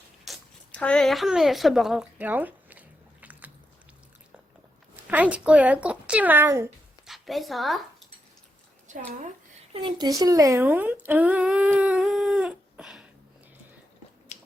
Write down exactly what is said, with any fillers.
저는 한 입씩 먹어볼게요. 아니, 자꾸 여기 꼭지만 다 빼서. 자, 한 입 드실래요? 음.